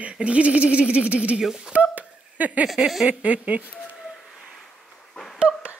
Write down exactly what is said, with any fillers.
Boop. Boop.